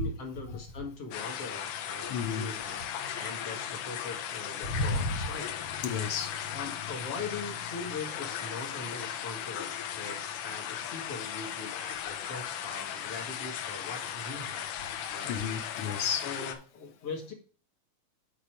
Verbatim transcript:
me understand together Mhm. actually, and that's supported uh, the science. Yes. Um, avoiding food waste is not only responsible, but uh, it's equal we would express our gratitude for what we have, right? Mhm. Yes. So wasting